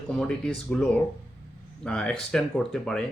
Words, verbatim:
কমোডিটিসগুলো extend করতে পারে